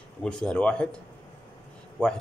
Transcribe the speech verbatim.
نقول فيها الواحد واحد